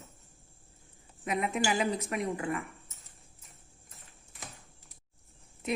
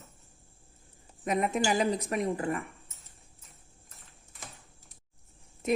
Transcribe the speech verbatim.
எல்லாத்தையும் நல்லா மிக்ஸ் பண்ணி விட்டுறலாம்.